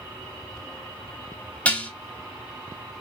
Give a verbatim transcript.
(no speech)